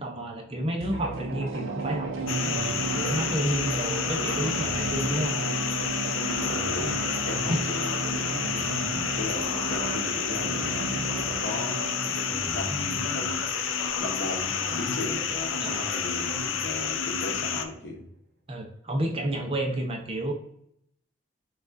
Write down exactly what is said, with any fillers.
Tò mò là, kiểu, mấy đứa học tự nhiên thì vẫn phải học, kiểu, nó tự nhiên rồi cái kiểu lúc mà bạn tự nhiên hông? Đồng môn tiến sĩ Ờ. thì, ờ, kinh tế xã hội, kiểu Ừ, hổng biết cảm nhận của em khi mà, kiểu